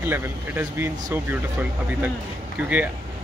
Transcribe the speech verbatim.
level it has been so beautiful अभी तक, क्योंकि